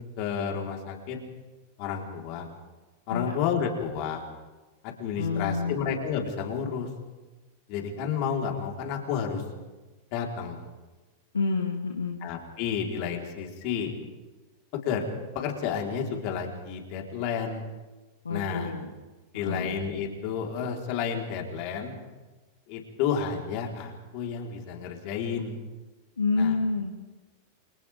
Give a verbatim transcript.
ke rumah sakit orang tua, orang tua Iya. udah tua, administrasi Mmm. mereka nggak bisa ngurus. Jadi kan mau nggak mau kan aku harus datang. Mmm, mhm. Tapi di lain sisi, peker pekerjaannya juga lagi deadline. Nah, Waduh, di lain oke. itu, eee, selain deadline, itu hanya aku yang bisa ngerjain. Nah Mmm.